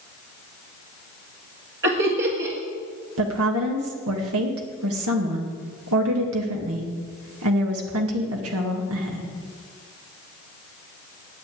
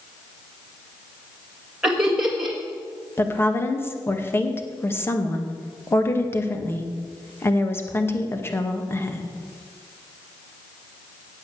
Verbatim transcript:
But Providence, or Fate, or someone, ordered it differently, and there was plenty of trouble ahead.